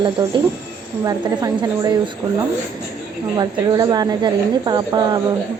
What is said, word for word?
వాళ్ళతోటి birthday function కూడా చూసుకున్నాం. బర్త్డే కూడా బాగానే జరిగింది. పాప